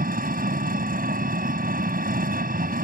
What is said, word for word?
(no speech)